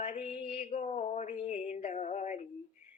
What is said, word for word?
હરી Govind હરી